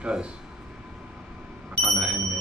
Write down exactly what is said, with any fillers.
Cuz I found that anime.